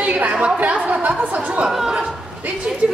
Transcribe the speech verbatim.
Играем от тряс, вот это сочувствую.